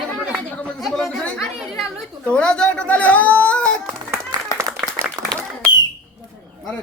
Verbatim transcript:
তোরা যাও একটা তালে হোক। আরে